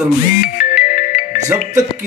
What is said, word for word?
जब तक